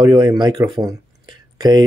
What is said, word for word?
audio and microphone. Okay,